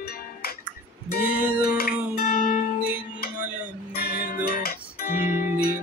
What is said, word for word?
Miedo, un día malo, miedo, un día